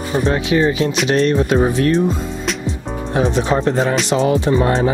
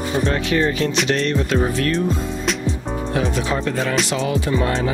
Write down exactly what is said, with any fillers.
We're back here again today with the review of the carpet that I installed in my